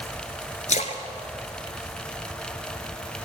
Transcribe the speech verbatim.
(no speech)